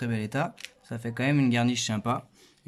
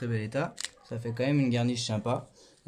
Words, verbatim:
très bel état. Ça fait quand même une garniche sympa.